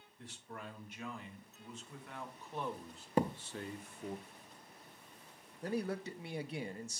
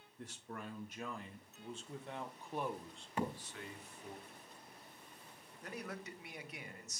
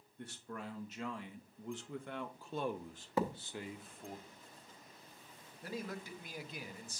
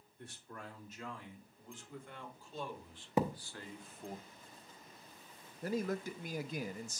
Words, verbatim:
This brown giant was without clothes, save for... Then he looked at me again and said,